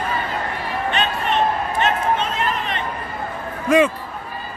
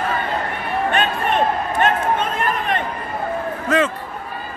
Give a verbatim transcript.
Luke.